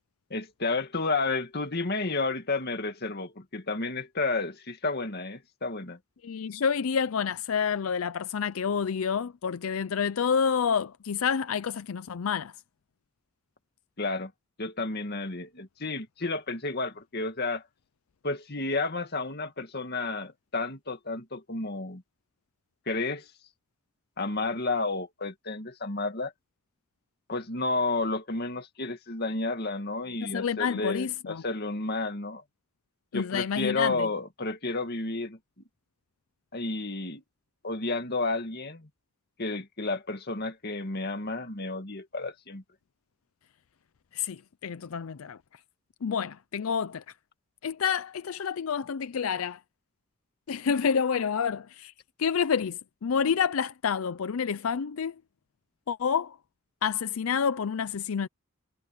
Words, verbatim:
Este, a ver tú, a ver tú dime y yo ahorita me reservo, porque también esta, sí está buena, ¿eh? Sí está buena. Y yo iría con hacer lo de la persona que odio, porque dentro de todo, quizás hay cosas que no son malas. Claro, yo también, haría- sí, sí lo pensé igual, porque, o sea, pues si amas a una persona tanto, tanto como crees amarla o pretendes amarla, pues no, lo que menos quieres es dañarla, ¿no? Y Hacerle mal por hacerle, eso. hacerle un mal, ¿no? O Yo sea, imagínate. prefiero, prefiero vivir y odiando a alguien que, que la persona que me ama me odie para siempre. Sí, eh, totalmente de acuerdo. Bueno, tengo otra. Esta, esta yo la tengo bastante clara. Pero bueno, a ver. ¿Qué preferís? ¿Morir aplastado por un elefante o asesinado por un asesino?